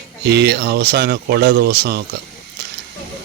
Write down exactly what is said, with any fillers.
ഈ അവസാന കൊട ദിവസമൊക്കെ.